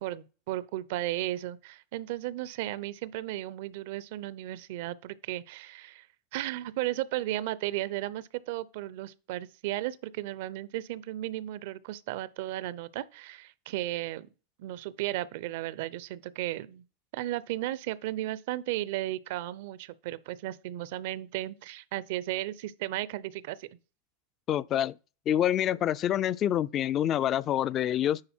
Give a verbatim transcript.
por, por culpa de eso. Entonces, no sé, a mí siempre me dio muy duro eso en la universidad porque por eso perdía materias, era más que todo por los parciales, porque normalmente siempre un mínimo error costaba toda la nota que no supiera, porque la verdad yo siento que a la final sí aprendí bastante y le dedicaba mucho, pero pues lastimosamente así es el sistema de calificación. Total. Igual, mira, para ser honesto y rompiendo una vara a favor de ellos,